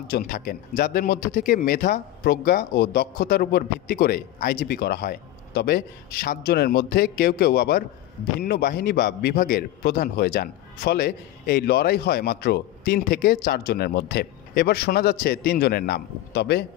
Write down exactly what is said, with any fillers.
জন থাকেন, যাদের মধ্যে থেকে মেধা, প্রজ্ঞা ও দক্ষতার উপর ভিত্তি করে আইজিপি করা হয়। তবে সাতজনের মধ্যে কেউ কেউ আবার ভিন্ন বাহিনী বা বিভাগের প্রধান হয়ে যান। ফলে এই লড়াই হয় মাত্র তিন থেকে চারজনের মধ্যে। এবার শোনা যাচ্ছে তিনজনের নাম, তবে